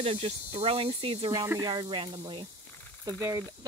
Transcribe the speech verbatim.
of just throwing seeds around the yard randomly. The very